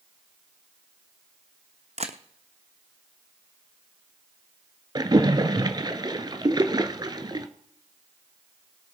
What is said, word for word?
(no speech)